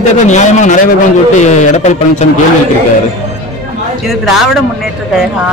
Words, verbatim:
நியாயமா நடைபெறும் சொல்லிட்டு எடப்பாடி பழனிசாமி கேள்வி கேட்டிருக்காரு. இது திராவிட முன்னேற்ற கழகம்